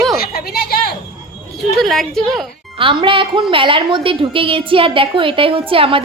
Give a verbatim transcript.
সুন্দর লাগছে গো। আমরা এখন মেলার মধ্যে ঢুকে গেছি আর দেখো এটাই হচ্ছে আমাদের